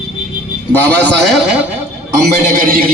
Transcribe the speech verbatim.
बाबासाहेब आंबेडकर जी की